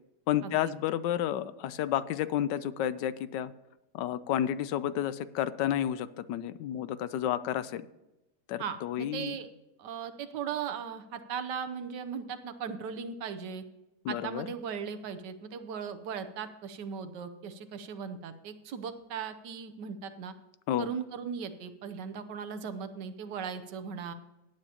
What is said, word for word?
पण अगदी. त्याचबरोबर अ, अशा बाकीच्या कोणत्या चुका आहेत ज्या की त्या अ, क्वांटिटी सोबतच असे करता नाही येऊ शकतात म्हणजे मोदकाचा जो आकार असेल, तर हां, मग ते तोही अ, ते थोडं अ, हाताला म्हणजे म्हणतात ना कंट्रोलिंग पाहिजे. हातामध्ये बरोबर. वळले पाहिजेत. मग ते वळ वळतात कसे मोदक, कसे-कसे बनतात. ते एक सुबकता ती म्हणतात ना, हो. करून-करून येते. पहिल्यांदा कोणाला जमत नाही. ते वळायचं म्हणा